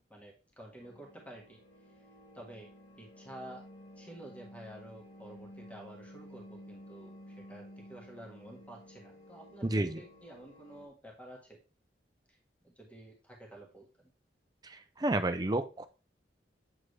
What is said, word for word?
মানে কন্টিনিউ করতে পারিনি। তবে ইচ্ছা ছিল যে ভাই আরো পরবর্তীতে আবারও শুরু করব। কিন্তু সেটার দিকেও আসলে আর মন পাচ্ছি না। তো আপনার জি, জি। ক্ষেত্রে কি এমন কোনো ব্যাপার আছে? যদি থাকে তাহলে বলতেন। হ্যাঁ ভাই লক্ষ্য